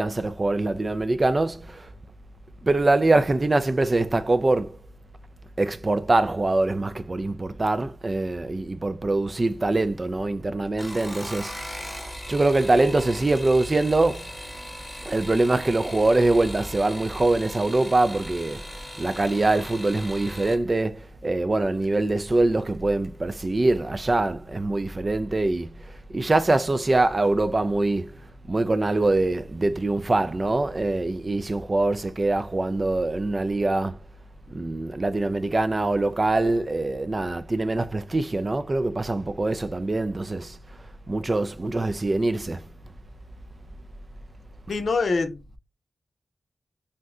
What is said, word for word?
ser jugadores latinoamericanos, pero la Liga Argentina siempre se destacó por exportar jugadores más que por importar eh, y, y por producir talento, ¿no? Internamente. Entonces yo creo que el talento se sigue produciendo. El problema es que los jugadores de vuelta se van muy jóvenes a Europa porque la calidad del fútbol es muy diferente. Eh, bueno, el nivel de sueldos que pueden percibir allá es muy diferente y, y ya se asocia a Europa muy, muy con algo de, de triunfar, ¿no? Eh, y, y si un jugador se queda jugando en una liga mmm, latinoamericana o local, eh, nada, tiene menos prestigio, ¿no? Creo que pasa un poco eso también, entonces muchos, muchos deciden irse. Y no, eh,